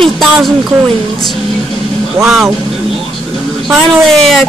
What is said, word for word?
thousand coins. Wow. Finally, I